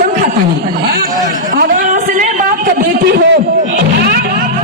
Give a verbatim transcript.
खाता नहीं। अगर असले बाप का बेटी हो